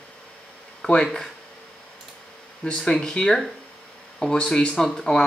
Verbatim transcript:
click this thing here. Obviously it's not allowed